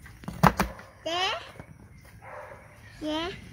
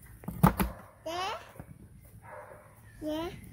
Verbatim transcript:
Yeah. Yeah.